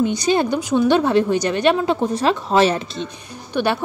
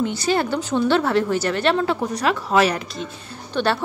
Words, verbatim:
মিশে একদম সুন্দরভাবে হয়ে যাবে, যেমনটা কচু শাক হয় আর কি। তো দেখো